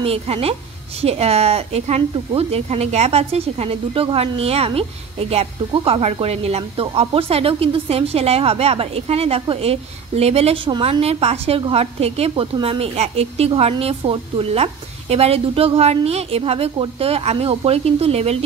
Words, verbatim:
আমি এখানে এখানটুকু যেখানে গ্যাপ আছে সেখানে দুটো ঘর নিয়ে আমি এই গ্যাপটুকু কভার করে নিলাম। তো অপর সাইডেও কিন্তু সেম সেলাই হবে। আবার এখানে দেখো এই লেবেলের সমানের পাশের ঘর থেকে প্রথমে আমি একটি ঘর নিয়ে ফোর তুললাম, এবারে দুটো ঘর নিয়ে এভাবে করতে আমি ওপরে কিন্তু লেবেলটি